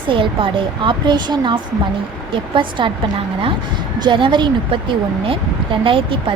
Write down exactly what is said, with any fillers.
செயல்பாடு operation of money எப்போ start பண்ணாங்கன்னா ஜனவரி முப்பத்தி ஒன்று ரெண்டாயிரத்தி ப